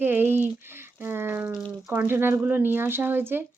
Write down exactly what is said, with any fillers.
আজকে এই কন্টেনারগুলো নিয়ে আসা হয়েছে।